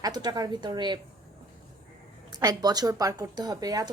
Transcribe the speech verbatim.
এত টাকার ভিতরে এক বছর পার করতে হবে, এত